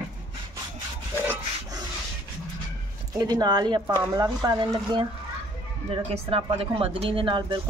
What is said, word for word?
ਇਹਦੇ ਨਾਲ ਹੀ ਆਪਾਂ ਆਮਲਾ ਵੀ ਪਾ ਦੇਣ ਲੱਗੇ ਆ, ਜਿਹੜਾ ਕਿਸ ਤਰ੍ਹਾਂ ਆਪਾਂ ਦੇਖੋ ਮਧਨੀ ਦੇ ਨਾਲ ਬਿਲਕੁਲ